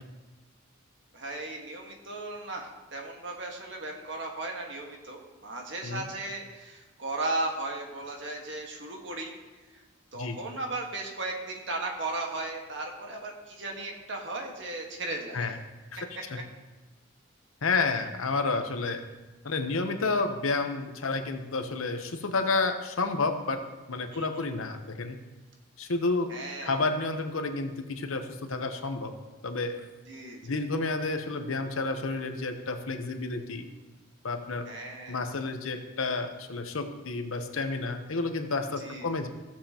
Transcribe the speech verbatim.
ভাই নিয়মিত না, তেমনভাবে আসলে ব্যায়াম করা হয় না নিয়মিত। মাঝে হুম, সাঝে করা হয়, বলা যায় যে শুরু করি। জি, তখন আবার বেশ কয়েকদিন টানা করা হয়। তারপরে আবার কি জানি একটা হয় যে ছেড়ে যায়। হ্যাঁ, আচ্ছা। হ্যাঁ, আমারও আসলে মানে নিয়মিত ব্যায়াম ছাড়া কিন্তু আসলে সুস্থ থাকা সম্ভব বাট মানে হুম, হুম। পুরাপুরি না। দেখেন শুধু হ্যাঁ, খাবার নিয়ন্ত্রণ করে কিন্তু কিছুটা সুস্থ থাকা সম্ভব। তবে জি, জি। দীর্ঘমেয়াদে আসলে ব্যায়াম ছাড়া শরীরের যে একটা ফ্লেক্সিবিলিটি বা আপনার হ্যাঁ, মাসলের যে একটা আসলে শক্তি বা স্ট্যামিনা এগুলো কিন্তু আস্তে, জি। আস্তে কমে যায়।